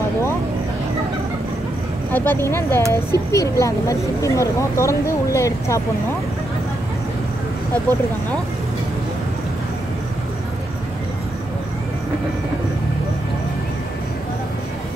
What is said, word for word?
அதுவும் அது பார்த்தீங்கன்னா இந்த சிப்பி இருக்குல்ல, அந்த மாதிரி சிப்பி மாதிரி இருக்கும், திறந்து உள்ளே எடுத்து சாப்பிட்ணும். அது போட்டிருக்காங்க.